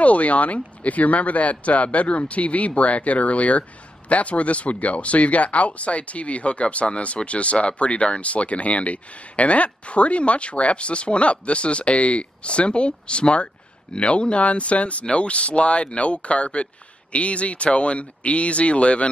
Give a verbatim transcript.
middle of the awning, if you remember that uh, bedroom T V bracket earlier, that's where this would go. So you've got outside T V hookups on this, which is uh, pretty darn slick and handy. And that pretty much wraps this one up. This is a simple, smart, no nonsense, no slide, no carpet, easy towing, easy living.